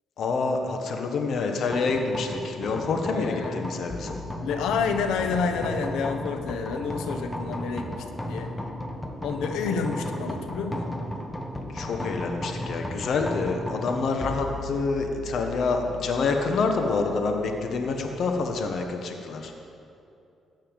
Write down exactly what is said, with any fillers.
Aa, hatırladım ya, İtalya'ya gitmiştik. Leonforte miydi gittiğimiz yer bizim? Le aynen aynen aynen aynen Leonforte. Ben de onu soracaktım lan nereye gitmiştik diye. Lan ne eğlenmiştik lan, hatırlıyor musun? Çok eğlenmiştik ya. Güzeldi. Adamlar rahattı. İtalya cana yakınlardı bu arada. Ben beklediğimden çok daha fazla cana yakın çıktılar.